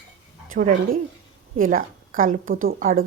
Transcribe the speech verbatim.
చూడండి ఇలా కలుపుతూ అడుగు